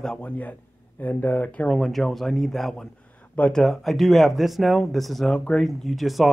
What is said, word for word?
that one yet. And uh, Carolyn Jones, I need that one. But uh, I do have this now. This is an upgrade. You just saw